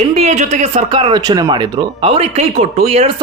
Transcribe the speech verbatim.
N D A ಜೊತೆಗೆ ಸರ್ಕಾರ ರಚನೆ ಮಾಡಿದ್ರು, ಅವ್ರಿಗೆ ಕೈ ಕೊಟ್ಟು ಎರಡ್